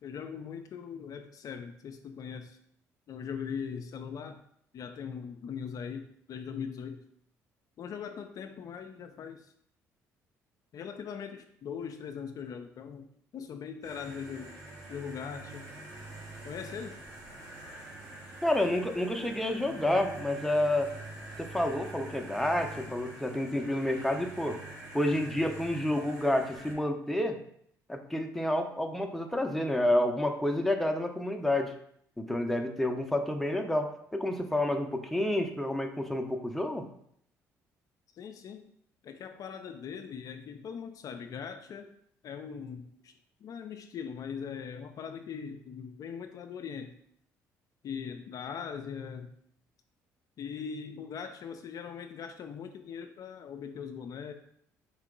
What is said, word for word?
Eu jogo muito Epic Seven, não sei se tu conhece. É um jogo de celular, já tem um aninhos aí, desde dois mil e dezoito. Não jogo há tanto tempo, mas já faz relativamente dois, três anos que eu jogo. Então, eu sou bem inteirado no jogo gacha. Conhece ele? Cara, eu nunca, nunca cheguei a jogar, mas uh, você falou, falou que é gacha, falou que já tem um tempinho no mercado e, pô, hoje em dia, para um jogo gacha se manter, é porque ele tem alguma coisa a trazer, né? Alguma coisa ele agrada na comunidade. Então ele deve ter algum fator bem legal. Tem como você falar mais um pouquinho, explicar como é que funciona um pouco o jogo? Sim, sim. É que a parada dele é que todo mundo sabe, gacha é um, não é um estilo, mas é uma parada que vem muito lá do Oriente, e da Ásia. E o gacha você geralmente gasta muito dinheiro para obter os bonecos.